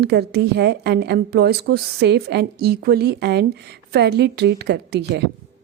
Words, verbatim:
करती है and employees को safe and equally and Fairlie treat करती है।